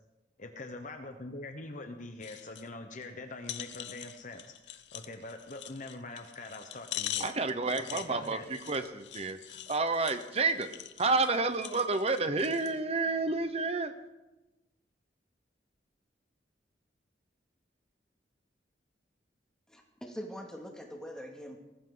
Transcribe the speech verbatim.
If because if I wasn't there, he wouldn't be here. So you know, Jared, that don't even make no damn sense. Okay, but, but never mind. I forgot I was talking to you. I gotta go ask my mama a few questions here. All right, Gina, how the hell is weather? Where the hell is it? I actually want to look at the weather again